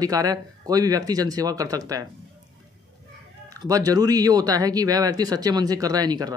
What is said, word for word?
अधिकार है, कोई भी व्यक्ति जनसेवा कर सकता है। बस जरूरी ये होता है कि वह व्यक्ति सच्चे मन से कर रहा है नहीं कर रहा।